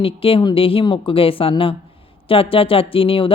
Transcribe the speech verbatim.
ਨਿੱਕੇ ਹੁੰਦੇ ਹੀ ਮੁੱਕ ਗਏ ਸਨ। ਚਾਚਾ ਚਾਚੀ ਨੇ ਉਹਦਾ